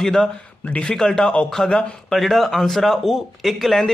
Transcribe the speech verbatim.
ਦਾ difficult ਆ, ਔਖਾ ਗਾ, ਪਰ ਜਿਹੜਾ ਆंसर आ वो एक लाइन